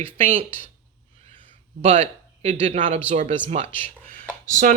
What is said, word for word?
faint, but it did not absorb as much. So